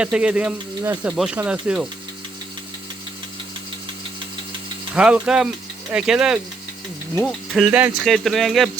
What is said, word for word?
tegadigan narsa, boshqa narsa yo'q. Xalqqa akalar bu tildan chiqaytirgan gap